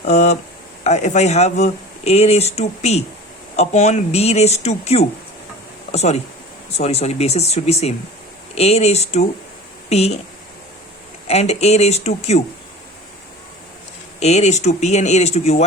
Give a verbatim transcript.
uh, if I have uh, a raised to p upon b raised to q, uh, sorry, sorry, sorry, basis should be same. A raised to p and a raised to q. A raised to p and a raised to q.